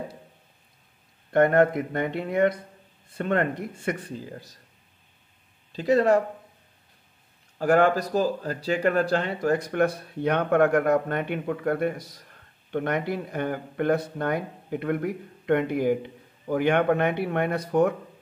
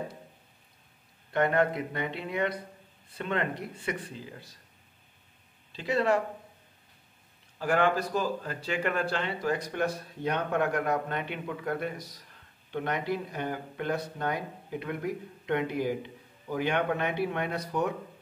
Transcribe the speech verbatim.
कायनात की nineteen years, सिमरन की सिक्स ईयर्स। ठीक है जनाब, अगर आप इसको चेक करना चाहें तो x प्लस यहाँ पर अगर आप नाइनटीन पुट कर दें तो nineteen plus nine it will be twenty eight, और यहाँ पर नाइनटीन माइनस फोर